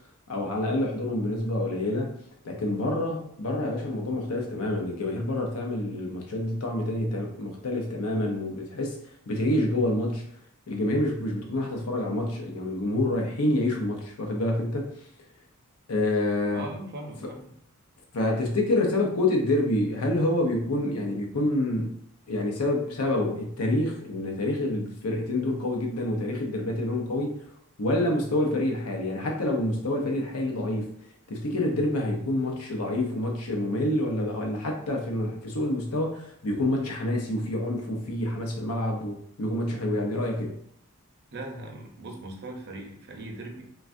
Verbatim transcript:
او على الاقل حضورهم بنسبه قليله. لكن بره بره يا باشا الموضوع مختلف تماما، الجماهير بره بتعمل الماتشات دي طعم تاني تم- مختلف تماما، وبتحس بتعيش جوه الماتش. الجماهير مش مش بتكون رايحه تتفرج على الماتش، يعني الجمهور رايحين يعيشوا الماتش، واخد بالك انت؟ آه اه فاهم ف... فاهم. فتفتكر سبب قوة الديربي هل هو بيكون يعني بيكون يعني سبب سببه التاريخ، ان تاريخ الفرقتين دول قوي جدا وتاريخ الديربيات اللي قوي، ولا مستوى الفريق الحالي؟ يعني حتى لو مستوى الفريق الحالي ضعيف، تفتكر الديربي هيكون ماتش ضعيف وماتش ممل، ولا ولا حتى في في سوء المستوى بيكون ماتش حماسي وفيه عنف وفيه حماس في الملعب وبيكون ماتش حلو؟ يعني رأيك ايه؟ لا، بص، مستوى الفريق في اي ديربي